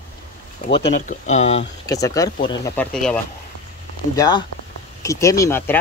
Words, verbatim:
Lo voy a tener uh, que sacar por la parte de abajo. Ya quité mi matraca.